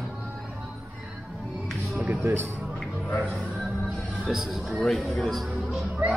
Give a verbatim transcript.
Look at this. This is great. Look at this.